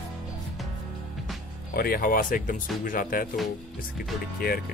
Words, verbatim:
और ये हवा से एकदम सूख जाता है, तो इसकी थोड़ी केयर करें।